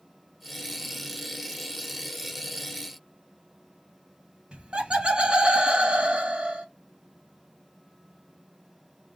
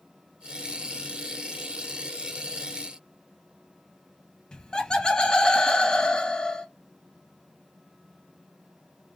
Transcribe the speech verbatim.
(no speech)